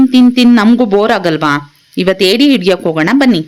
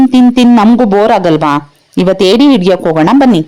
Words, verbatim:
ತಿನ್ ತಿನ್ ನಮಗೂ ಬೋರ್ ಆಗಲ್ವಾ? ಇವತ್ತು ಏಡಿ ಹಿಡಿಯೋಕೆ ಹೋಗೋಣ ಬನ್ನಿ.